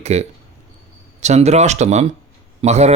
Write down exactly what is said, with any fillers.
சந்திராஷ்டமம் மகர